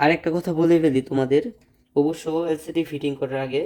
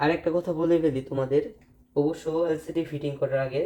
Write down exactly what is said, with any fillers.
আরেকটা কথা বলে ফেলি তোমাদের, অবশ্য এলসিডি ফিটিং করার আগে